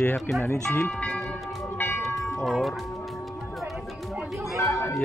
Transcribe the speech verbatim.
ये है आपकी नैनी झील और